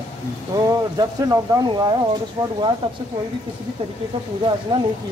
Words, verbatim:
तो जब से लॉकडाउन हुआ है, हॉटस्पॉट हुआ है, तब से कोई भी किसी भी तरीके का पूजा अर्चना नहीं की।